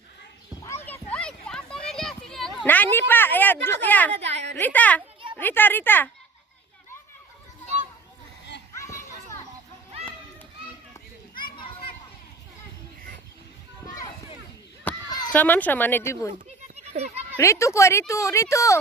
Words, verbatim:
Nani Pak, ya, ya. Rita, Rita, Rita. Saman-saman itu Bun. Ritu kok, Ritu, Ritu.